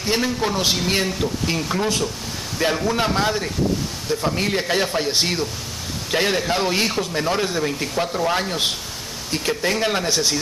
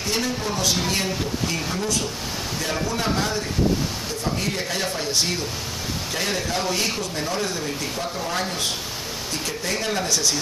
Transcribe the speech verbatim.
tienen conocimiento incluso de alguna madre de familia que haya fallecido, que haya dejado hijos menores de veinticuatro años y que tengan la necesidad